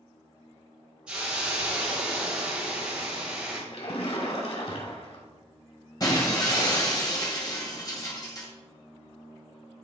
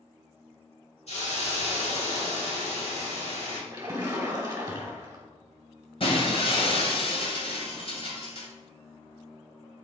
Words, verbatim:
(no speech)